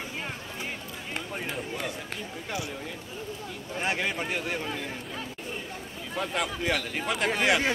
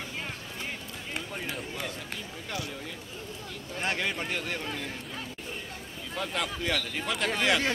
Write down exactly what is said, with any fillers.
Nada que ver el partido de hoy con... Y falta estudiante, y falta estudiante.